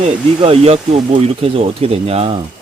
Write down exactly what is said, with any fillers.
네가 이 학교 뭐 이렇게 해서 어떻게 됐냐.